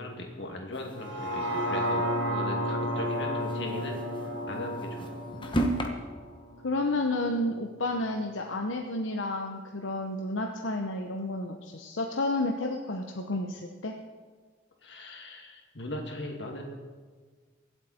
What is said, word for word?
사람도 있고 안 좋아하는 사람들도 있고 그래서 그거는 가급적이면 동체리는 안 하는 게 좋아요. 그러면은 오빠는 이제 아내분이랑 그런 문화 차이나 이런 건 없었어? 처음에 태국 가서 적응했을 때? 문화 차이 나는